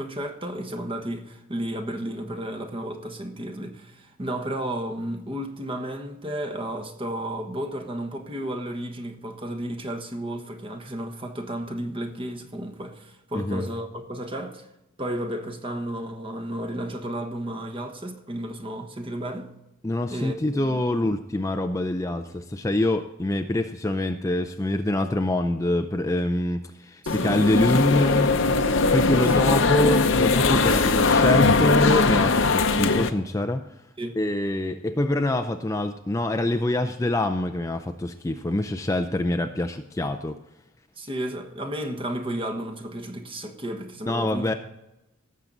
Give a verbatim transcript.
concerto e siamo andati lì a Berlino per la prima volta a sentirli. No, però mh, ultimamente eh, sto boh, tornando un po' più alle origini, qualcosa di Chelsea Wolf, che anche se non ho fatto tanto di Black Gaze, comunque qualcosa, Mhm. qualcosa c'è. Poi vabbè, quest'anno hanno rilanciato l'album Yalcest, quindi me lo sono sentito bene. Non ho E sentito l'ultima roba degli Alcest, cioè io i miei preferiti sono ovviamente Souvenir d'un altro monde, pre- ehm, Spicale de Lune, poi quello dopo, non so se Shelter, ma è schifo, sincera. sì. E, e poi però ne aveva fatto un altro, no, era Le Voyage de l'Âme che mi aveva fatto schifo, invece Shelter mi era piaciucchiato. Sì, esatto. A me entrambi poi gli album non sono piaciuti chissà che, perché No, sembrava comunque vabbè,